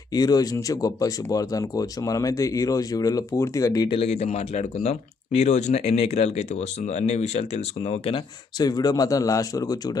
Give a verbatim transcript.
ఈ రోజు నుంచి గొప్ప శుభవార్త అనుకోవచ్చు. మనమైతే ఈ రోజు వీడియోలో పూర్తిగా డీటెయిల్గా అయితే మాట్లాడుకుందాం. ఈ రోజున ఎన్ని ఎకరాలకి అయితే వస్తుందో అన్ని విషయాలు తెలుసుకుందాం, ఓకేనా. సో ఈ వీడియో మాత్రం లాస్ట్ వరకు చూడండి.